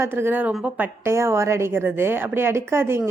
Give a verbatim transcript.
பார்த்துருக்குற ரொம்ப பட்டையாக ஓர அடிக்கிறது அப்படி அடிக்காதீங்க.